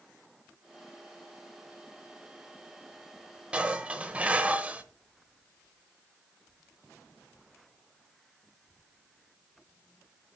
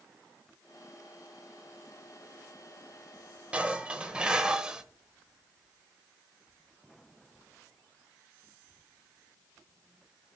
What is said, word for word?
(no speech)